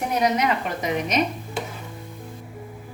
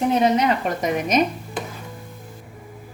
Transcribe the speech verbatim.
ನೀರನ್ನೇ ಹಾಕ್ಕೊಳ್ತಾ ಇದ್ದೀನಿ.